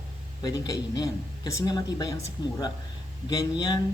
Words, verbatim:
pwedeng kainin. Kasi nga matibay ang sikmura. Ganyan